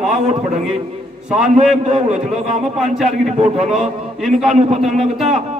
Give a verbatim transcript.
Vote पड़ेंगे सानू एक दो काम पांच चार की रिपोर्ट हलो इनका पता लगता।